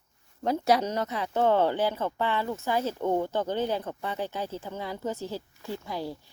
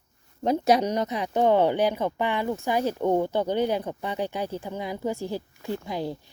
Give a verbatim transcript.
วันจันทร์เนาะค่ะต่อแลนเข้าป่าลูกชายเฮ็ดโอต่อก็เลยแลนเข้าป่าใกล้ๆที่ทำงานเพื่อสิเฮ็ดคลิปให้